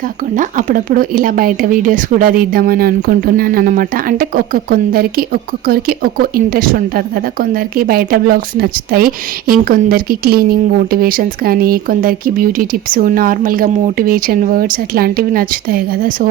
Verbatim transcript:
కాకుండా అప్పుడప్పుడు ఇలా బయట వీడియోస్ కూడా తీద్దామని అనుకుంటున్నాను అనమాట. అంటే ఒక్క కొందరికి ఒక్కొక్కరికి ఒక్కో ఇంట్రెస్ట్ ఉంటుంది కదా. కొందరికి బయట బ్లాగ్స్ నచ్చుతాయి, ఇంకొందరికి క్లీనింగ్ మోటివేషన్స్ కానీ, కొందరికి బ్యూటీ టిప్స్, నార్మల్గా మోటివేషన్ వర్డ్స్ అట్లాంటివి నచ్చుతాయి కదా. సో